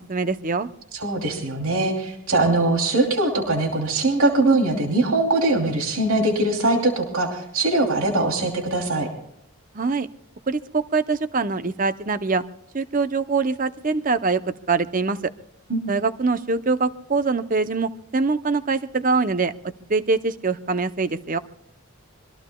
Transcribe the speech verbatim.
おすすめですよ。そうですよね。じゃあ、あの、宗教とかね、この神学分野で日本語で読める信頼できるサイトとか資料があれば教えてください。はい。国立国会図書館のリサーチナビや宗教情報リサーチセンターがよく使われています。うん、大学の宗教学講座のページも専門家の解説が多いので、落ち着いて知識を深めやすいですよ。